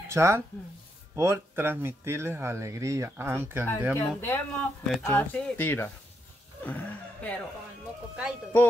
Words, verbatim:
luchar por transmitirles alegría, aunque andemos, aunque andemos hechos tiras. Pero con el moco caído.